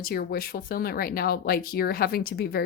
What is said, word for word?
to your wish fulfillment right now, like you're having to be very